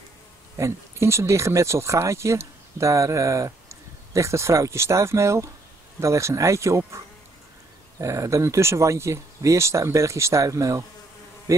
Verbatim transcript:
En in zo'n dichtgemetseld gaatje, daar uh, legt het vrouwtje stuifmeel. Daar legt ze een eitje op. Uh, dan een tussenwandje, weer een bergje stuifmeel.